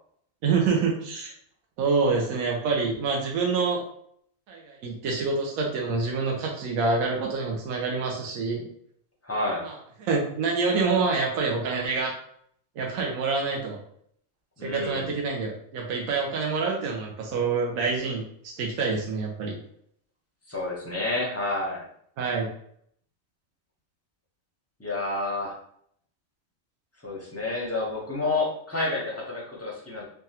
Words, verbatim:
そうですね、やっぱり、まあ、自分の海外に行って仕事したっていうのも自分の価値が上がることにもつながりますし、はい。まあ、何よりも、まあ、やっぱりお金が、やっぱりもらわないと生活もやっていうん。けないんで、やっぱいっぱいお金もらうっていうのも、やっぱそう大事にしていきたいですね、やっぱり。そうですね。ははい。い。いやー、そうですね。じゃあ僕も海外で働くことが好きな